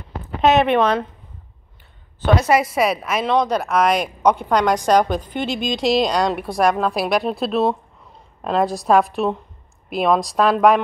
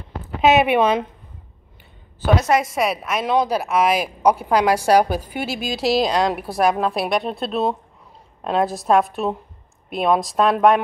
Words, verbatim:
Hey everyone. So as I said, I know that I occupy myself with foodie beauty, and because I have nothing better to do and I just have to be on standby